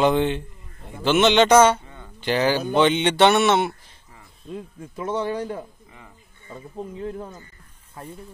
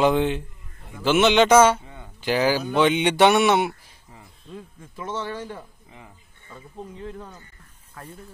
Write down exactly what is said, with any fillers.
ഇതൊന്നല്ലട്ടാ, വലുതാണ്. പൊങ്ങി വരുന്ന